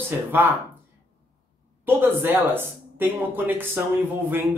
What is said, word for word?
observar, todas elas têm uma conexão envolvendo